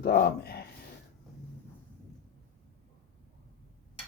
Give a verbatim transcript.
그 다음에